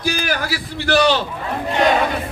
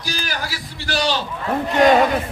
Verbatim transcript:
함께 하겠습니다. 함께 하겠습니다.